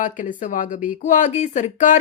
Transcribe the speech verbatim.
ಕೆಲಸವಾಗಬೇಕು. ಹಾಗೆ ಸರ್ಕಾರಿ